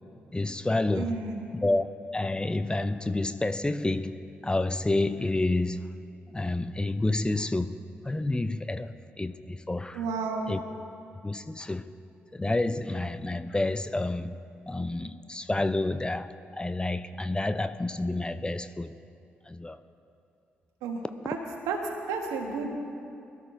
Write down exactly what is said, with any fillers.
A swallow. But uh, if I'm to be specific, I would say it is um, a goosey soup. I don't know if you've heard of it before. A goosey soup. So that is my, my best um, um, swallow that I like, and that happens to be my best food as well. Oh, that's that's that's a good